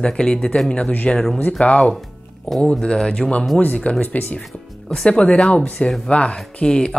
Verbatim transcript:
daquele determinado gênero musical ou da, de uma música no específico. Você poderá observar que